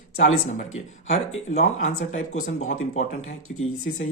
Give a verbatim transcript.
चालीस नंबर के। हर long answer type question बहुत इंपॉर्टेंट है क्योंकि इसी से